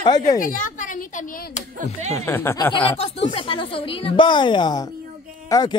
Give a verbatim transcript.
Es que ya para mí también. Es que la costumbre para los sobrinos. Vaya. Okay.